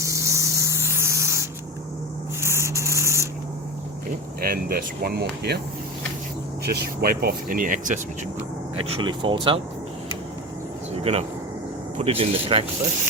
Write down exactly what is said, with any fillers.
Okay, and there's one more here. Just wipe off any excess which actually falls out. So you're gonna put it in the crack first.